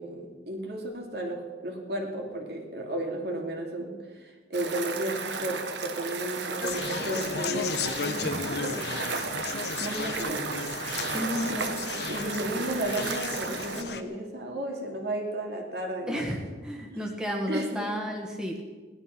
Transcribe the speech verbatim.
incluso hasta los, los cuerpos, porque obvio las colombianas son eh, conocidas por, por tener un cuerpo Bonjour, c'est Valentin Lindner. Bonjour, c'est Valentin y seguimos hablando de belleza hoy, se nos va a ir toda la tarde. Nos quedamos hasta el sí.